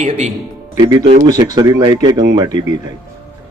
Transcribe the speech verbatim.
હતી. ટીબી તો એવું છે, શરીરના એક એક અંગમાં ટીબી થાય.